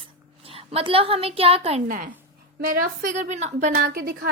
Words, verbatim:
मतलब हमें क्या करना है, मैं रफ फिगर बना के दिखा